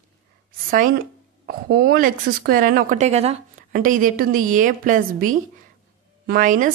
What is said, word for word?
sign whole X square అని ఒకటే కదా, అంటే ఇది ఎట్టుంది ఏ ప్లస్ బి మైనస్